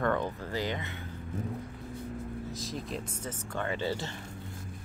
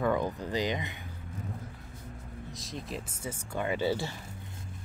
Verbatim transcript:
her over there. She gets discarded.